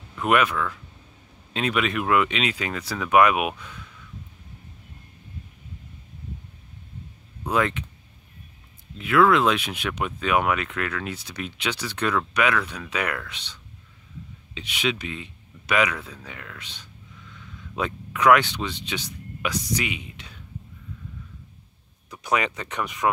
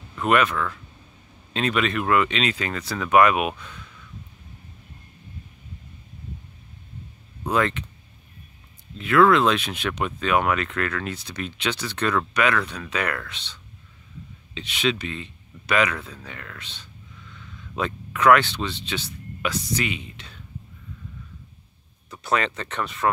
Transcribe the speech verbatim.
whoever, anybody who wrote anything that's in the Bible, like, your relationship with the Almighty Creator needs to be just as good or better than theirs. It should be better than theirs. Like, Christ was just a seed. The plant that comes from